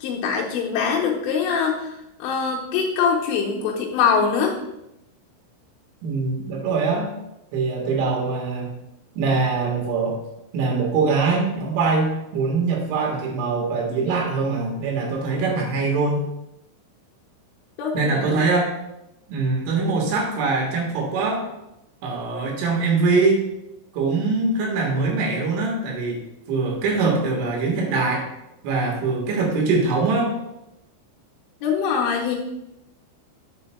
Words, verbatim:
truyền tải truyền bá được cái uh, uh, cái câu chuyện của Thị Màu nữa. Ừ, đúng rồi á. Thì từ đầu mà là một vợ là một cô gái đóng vai muốn nhập vai của Thị Màu và diễn lại thôi mà, nên là tôi thấy rất là hay luôn. Nên là tôi thấy um, tôi thấy màu sắc và trang phục á ở trong em vê cũng rất là mới mẻ luôn á, tại vì vừa kết hợp được uh, diễn hiện đại và vừa kết hợp với truyền thống á. Đúng rồi, thì